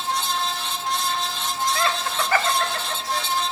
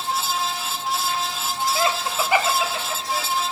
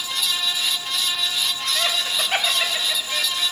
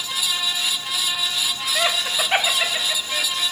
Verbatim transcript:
(no speech)